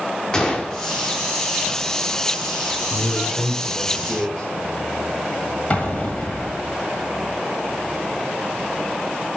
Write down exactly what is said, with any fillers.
Really sensitive is